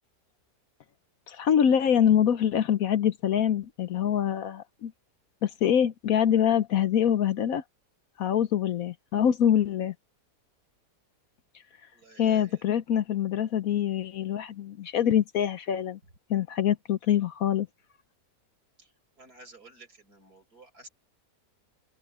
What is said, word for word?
بس الحمد لله يعني الموضوع في الآخر بيعدي بسلام اللي هو. بس ايه بيعدي بقى بتهزيق وبهدلة. أعوذ بالله أعوذ بالله. والله هي يعني. ذكرياتنا في المدرسة دي الواحد مش قادر ينساها فعلا. كانت حاجات لطيفة خالص. وانا عايز اقول لك ان الموضوع